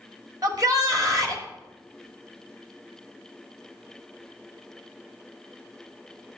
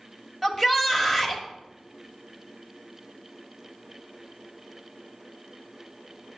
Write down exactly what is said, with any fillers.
Oh God!